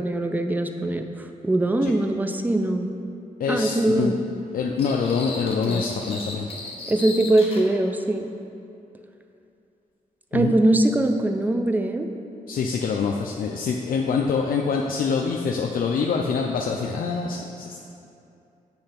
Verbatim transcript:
Ahora que quieras poner udon o algo así, ¿no? Es, ah, es el udon. El, no, el udon, el udon es japonés también. Es el tipo de fideo, sí. Ay, pues no sé si conozco el nombre, ¿eh? Sí, sí que lo conoces. Si, en cuanto, en cuanto, si lo dices o te lo digo, al final vas a decir, ah, sí, sí, sí.